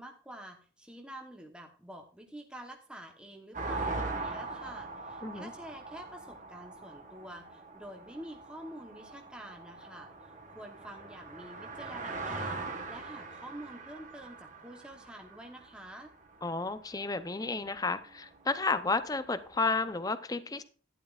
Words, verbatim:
มากกว่าชี้นำหรือแบบบอกวิธีการรักษาเองหรือเปล่าแบบนี้ค่ะถ้าแชร์แค่ประสบการณ์ส่วนตัวโดยไม่มีข้อมูลวิชาการนะคะควรฟังอย่างมีวิจารณญาณและหาข้อมูลเพิ่มเติมจากผู้เชี่ยวชาญด้วยนะคะอ๋อโอเคแบบนี้นี่เองนะคะแล้วถ้าหากว่าเจอบทความหรือว่าคลิปที่